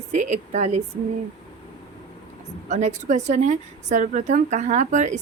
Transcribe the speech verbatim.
से इकतालीस में। और नेक्स्ट क्वेश्चन है, सर्वप्रथम कहाँ पर